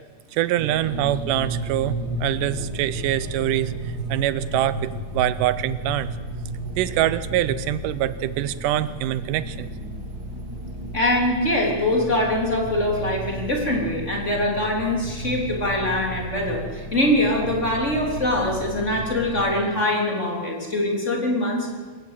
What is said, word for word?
Children learn how plants grow, elders sta- share stories, and neighbors talk with while watering plants. These gardens may look simple, but they build strong human connections. And yes, those gardens are full of life in a different way, and there are gardens shaped by land and weather. In India, the Valley of Flowers is a natural garden high in the mountains. During certain months,